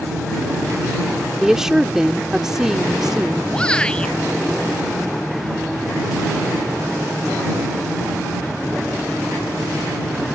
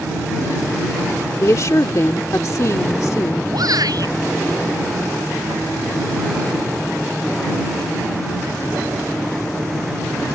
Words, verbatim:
Be assured then of seeing you soon. Why?